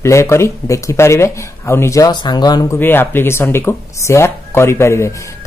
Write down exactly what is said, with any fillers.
Play करी देखि पारिबे आ निज सांग मानकु भी एप्लिकेशन टी को शेयर करि पारिबे।